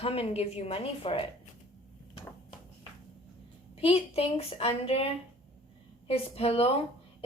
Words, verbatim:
come and give you money for it. Pete thinks under his pillow